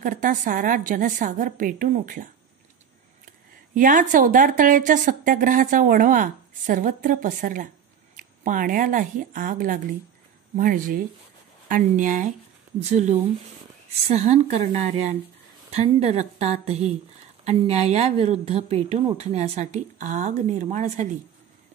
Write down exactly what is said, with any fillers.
करता सारा जनसागर पेटून उठला. या चौदार तळ्याच्या सत्याग्रहाचा वणवा सर्वत्र पसरला. पाण्यालाही आग लागली. म्हणजे अन्याय जुलूम सहन करणाऱ्या थंड रक्तातही अन्यायाविरुद्ध पेटून उठण्यासाठी आग निर्माण झाली.